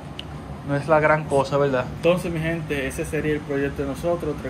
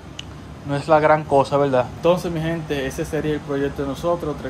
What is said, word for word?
no es la gran cosa, ¿verdad? Entonces, mi gente, ese sería el proyecto de nosotros,